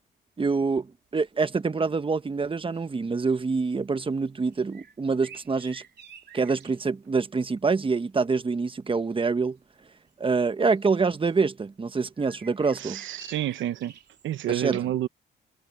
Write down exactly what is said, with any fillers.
Eu, esta temporada do Walking Dead eu já não vi, mas eu vi, apareceu-me no Twitter uma das personagens que é das, princi- das principais e está desde o início, que é o Daryl. Uh, é aquele gajo da besta, não sei se conheces, o da Crossbow. Sim, sim, sim. Isso é maluco.